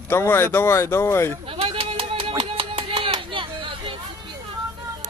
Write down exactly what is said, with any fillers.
Давай, давай, давай. Давай, давай, давай, давай, давай.